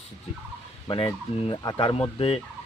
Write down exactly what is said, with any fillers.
মানে তার মধ্যে